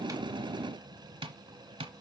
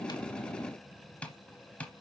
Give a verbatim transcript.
(no speech)